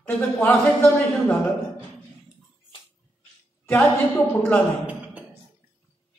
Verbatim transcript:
त्याचं cross examination झालं, त्यातही तो फुटला नाही.